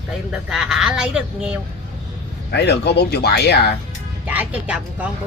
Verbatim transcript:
Tiền được cả hả lấy được nhiều. Lấy được có bốn triệu bảy à. Trả cho chồng con